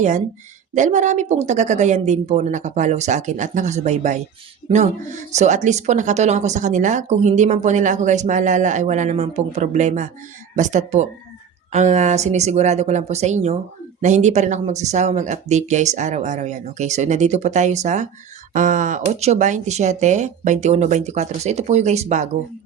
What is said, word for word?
Yan, dahil marami pong taga-Cagayan din po na nakapollow sa akin at nakasubaybay. No? So at least po nakatulong ako sa kanila. Kung hindi man po nila ako guys maalala ay wala naman pong problema. Basta't po, ang uh, sinisigurado ko lang po sa inyo na hindi pa rin ako magsasawa mag-update guys araw-araw yan. Okay, so nandito po tayo sa uh, eight, twenty-seven, twenty-one, twenty-four. So ito po yung guys bago.